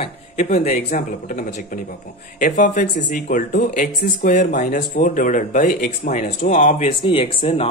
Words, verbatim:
இப்போ இந்த எக்ஸாம்பிள் போட்டு நம்ம செக் பண்ணி பார்ப்போம். f of x is equal to x square minus four divided by x minus two. Obviously x